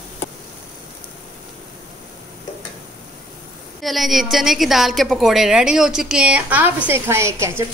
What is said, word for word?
चलें जी, चने की दाल के पकोड़े रेडी हो चुके हैं। आप इसे खाएं केचप